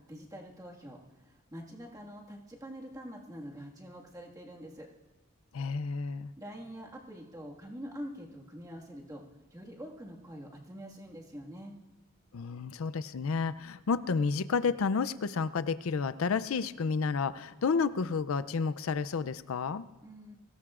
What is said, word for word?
デジタル投票、街中のタッチパネル端末などが注目されているんです。ライン やアプリと紙のアンケートを組み合わせると、より多くの声を集めやすいんですよね。うん、そうですね。もっと身近で楽しく参加できる新しい仕組みなら、どんな工夫が注目されそうですか？うん